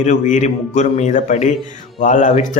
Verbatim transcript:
మీరు వీరి ముగ్గురు మీద పడి వాళ్ళ అవిటి